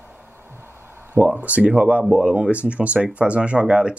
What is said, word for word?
Ó, consegui roubar a bola. Vamos ver se a gente consegue fazer uma jogada aqui.